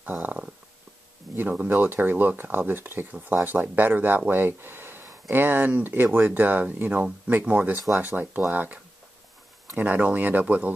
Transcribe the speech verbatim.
uh, you know, the military look of this particular flashlight better that way, and it would, uh, you know, make more of this flashlight black, and I'd only end up with a